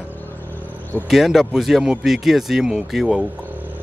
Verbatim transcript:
Ukienda Busia mupigie simu ukiwa huko.